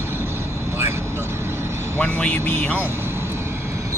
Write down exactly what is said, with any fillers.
When will you be home?